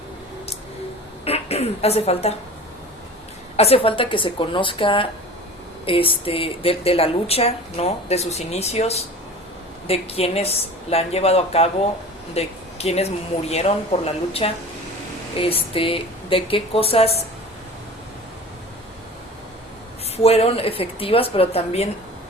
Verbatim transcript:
hace falta. Hace falta que se conozca este, de, de la lucha, ¿no? De sus inicios, de quienes la han llevado a cabo, de quienes murieron por la lucha, este, de qué cosas fueron efectivas, pero también